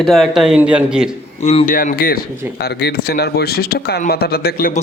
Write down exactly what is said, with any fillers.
এটা একটা Indian Gir Indian Gir আর গির চেনার বৈশিষ্ট্য কান মাথাটা দেখলে